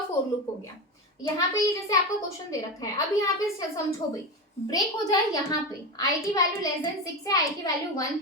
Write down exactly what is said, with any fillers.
For loop हो गया। यहाँ पे जैसे आपको क्वेश्चन दे रखा है, अब यहाँ पे समझो भाई, ब्रेक हो जाए यहाँ पे, आई की वैल्यू लेस देन सिक्स है, आई की वैल्यू वन